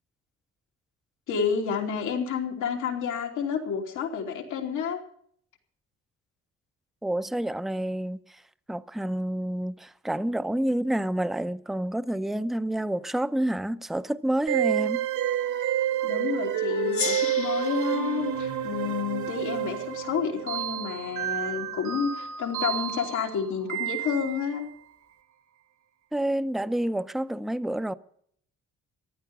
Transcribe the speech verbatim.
Chị, dạo này em tham, đang tham gia cái lớp workshop về vẽ tranh á. Ủa sao dạo này học hành rảnh rỗi như thế nào mà lại còn có thời gian tham gia workshop nữa hả? Sở thích mới hả em? Đúng rồi chị, sở thích mới á. Ừm, tuy em vẽ xấu xấu vậy thôi nhưng mà cũng trong trong xa xa thì nhìn cũng dễ thương á. Thế đã đi workshop được mấy bữa rồi?